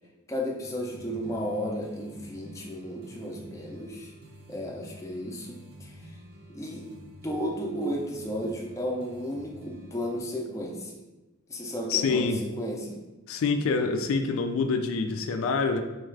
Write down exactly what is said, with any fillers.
Cada episódio dura uma hora e vinte minutos, mais ou menos. É, acho que é isso. E todo o episódio é um único plano sequência. Você sabe o que é plano sequência? Sim, que, é, sim, que não muda de, de cenário, né?